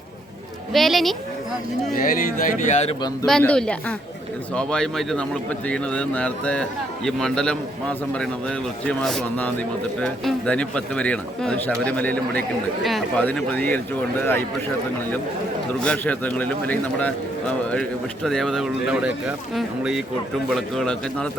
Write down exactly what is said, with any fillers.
വേലനി വേലയുമായിട്ട് യാതൊരു ബന്ധവുമില്ല. സ്വാഭാവികമായിട്ട് നമ്മളിപ്പോൾ ചെയ്യുന്നത് നേരത്തെ ഈ മണ്ഡലം മാസം പറയുന്നത് വൃശ്ചിക മാസം ഒന്നാം തീയതി മുതലിട്ട് ധനുപ്പത്ത് വരെയാണ്. അത് ശബരിമലയിലും ഇവിടേക്ക് ഉണ്ട്. അപ്പോൾ അതിന് പ്രതികരിച്ചുകൊണ്ട് അയ്യപ്പക്ഷേത്രങ്ങളിലും ദുർഗാക്ഷേത്രങ്ങളിലും അല്ലെങ്കിൽ നമ്മുടെ ഇഷ്ടദേവതകളുടെ അവിടെയൊക്കെ നമ്മൾ ഈ കൊട്ടും വിളക്കുകളൊക്കെ നടത്താം.